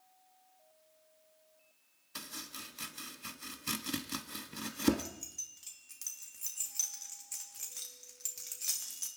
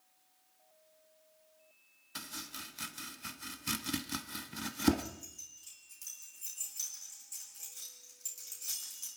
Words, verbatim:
(no speech)